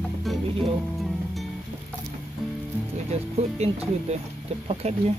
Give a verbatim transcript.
the video. We just put into the, the pocket here.